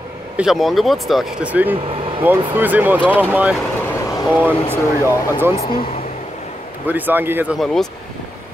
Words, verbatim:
Ich habe morgen Geburtstag, deswegen morgen früh sehen wir uns auch noch mal. Und äh, ja, ansonsten würde ich sagen, gehe ich jetzt erstmal los.